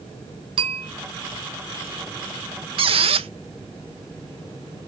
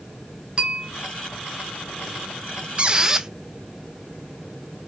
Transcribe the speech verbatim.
(no speech)